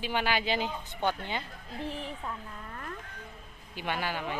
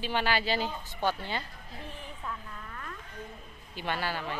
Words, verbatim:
Di mana aja nih spotnya? Di sana. Di mana namanya?